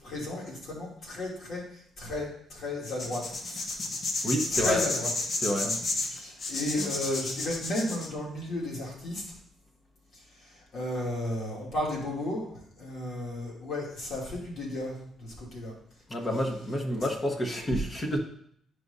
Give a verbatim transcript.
présent extrêmement très très très très à droite. Oui, c'est vrai. C'est vrai. Et euh, je dirais même dans le milieu des artistes, euh, on parle des bobos, euh, ouais, ça a fait du dégât de ce côté-là. Ah bah moi, je, moi, je, moi je pense que je suis, je suis de...